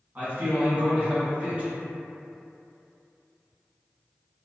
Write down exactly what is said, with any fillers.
I feel I'm going to have a fit.